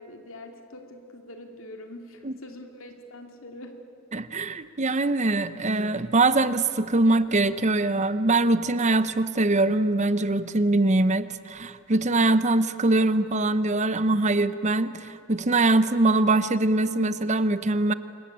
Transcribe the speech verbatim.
Diğer TikTok'taki kızlara diyorum. Sözüm meclisten dışarı. Yani e, bazen de sıkılmak gerekiyor ya. Ben rutin hayatı çok seviyorum. Bence rutin bir nimet. Rutin hayattan sıkılıyorum falan diyorlar ama hayır, ben rutin hayatın bana bahşedilmesi mesela mükemmel.